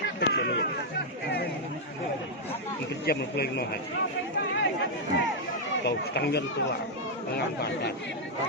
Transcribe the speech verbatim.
Kerja mempelai no haji. Kau tangan tua tangan badan.